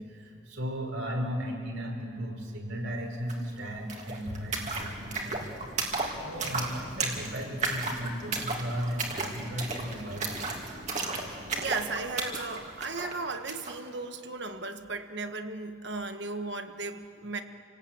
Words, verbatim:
So uh, you know, antenna improves signal direction, strength, and multiplication. So uh, certification become very fast and practical for emergency. Yes, I have. Uh, I have always seen those two numbers, but never uh, knew what they meant.